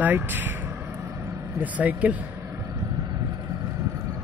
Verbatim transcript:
Light the cycle.